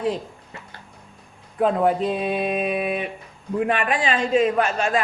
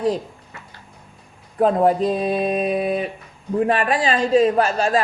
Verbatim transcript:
Kan wajib. Benar tanya ide Pak Zaza.